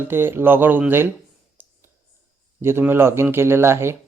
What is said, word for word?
ते log out होऊन जाईल जे तुम्ही लॉग इन केलेलं आहे।